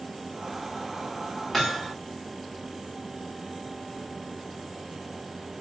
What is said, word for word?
(no speech)